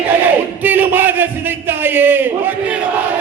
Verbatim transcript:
முற்றிலுமாக சிதைத்தாயே.